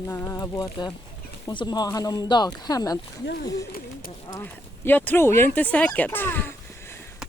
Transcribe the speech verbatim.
Vårt, hon som har hand om daghemmet. Jag tror, jag är inte säker.